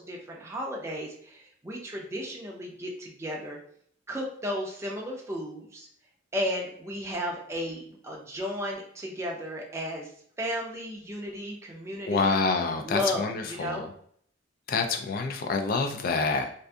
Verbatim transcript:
different holidays, we traditionally get together, cook those similar foods, and we have a, a join together as family, unity, community, Wow, that's love, you know? wonderful. That's wonderful. I love that.